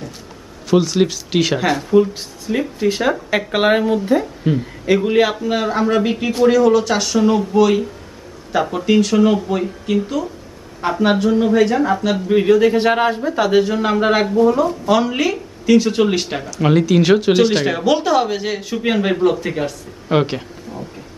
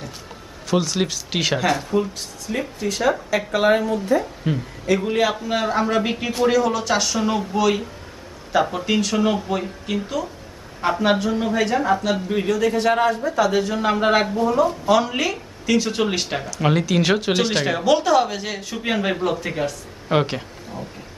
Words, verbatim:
Full sleeve T-shirt, হ্যাঁ full sleeve T-shirt এক কালারের মধ্যে। এগুলি আপনার আমরা বিক্রি করি হলো চারশো নব্বই, তারপর তিনশো নব্বই, কিন্তু আপনার জন্য ভাইজান, আপনার ভিডিও দেখে যারা আসবে তাদের জন্য আমরা রাখবো হলো অনলি তিনশো চল্লিশ টাকা। অনলি তিনশো চল্লিশ টাকা বলতে হবে যে সুপিয়ান ভাই ব্লগ থেকে আসছে। ওকে ওকে।